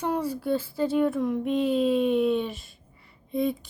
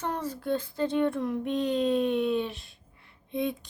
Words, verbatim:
Gösteriyorum. Bir, iki,